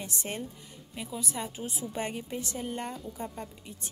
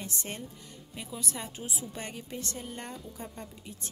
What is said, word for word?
pincel, mais comme ça tout sous pas pincel là ou capable utiliser